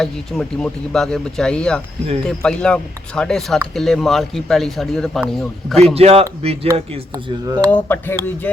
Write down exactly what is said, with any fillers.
ਜੀ ਚ ਮਿੱਟੀ ਮੁੱਠੀ ਪਾ ਕੇ ਬਚਾਈ ਆ ਤੇ ਪਹਿਲਾਂ ਸਾਢੇ ਸੱਤ ਕਿੱਲੇ ਮਾਲਕੀ ਪੈਲੀ ਸਾਡੀ ਉਹਦੇ ਪਾਣੀ ਹੋ ਗਈ। ਬੀਜਿਆ ਬੀਜਿਆ ਕਿਸ ਤੁਸੀਂ ਉਹ ਪੱਠੇ ਬੀਜੇ